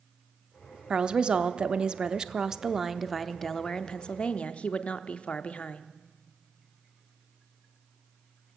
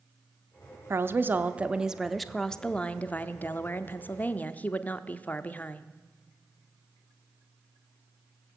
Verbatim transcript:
Charles resolved that when his brothers crossed the line dividing Delaware and Pennsylvania, he would not be far behind.